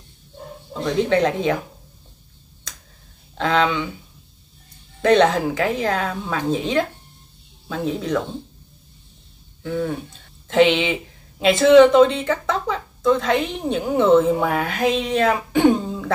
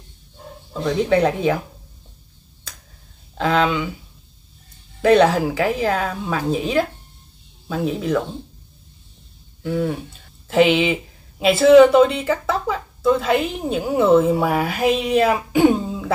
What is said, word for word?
Mọi người biết đây là cái gì không? À, đây là hình cái màng nhĩ đó, màng nhĩ bị lủng. Ừ. Thì ngày xưa tôi đi cắt tóc á, tôi thấy những người mà hay